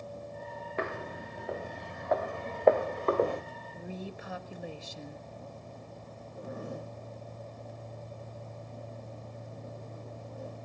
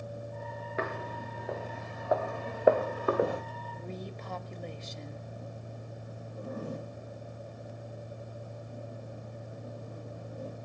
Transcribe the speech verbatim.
Repopulation.